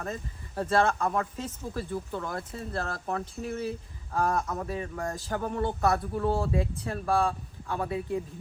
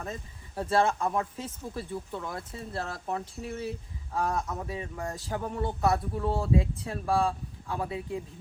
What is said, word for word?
যারা আমার ফেসবুকে যুক্ত রয়েছেন, যারা কন্টিনিউলি আমাদের সেবামূলক কাজগুলো দেখছেন বা আমাদেরকে